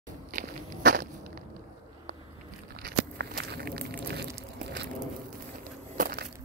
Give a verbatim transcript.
(no speech)